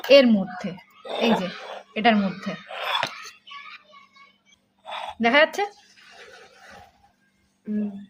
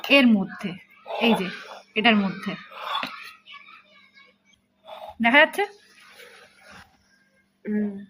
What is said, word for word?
এর মধ্যে, এই যে এটার মধ্যে দেখা যাচ্ছে।